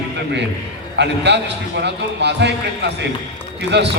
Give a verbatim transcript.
मिळेल. आणि त्या दृष्टिकोनातून माझा एक प्रयत्न असेल की जर